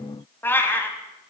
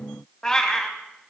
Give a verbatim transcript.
(no speech)